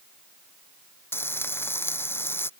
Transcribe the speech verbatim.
(no speech)